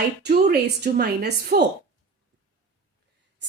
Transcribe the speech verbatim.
by two raised to minus four.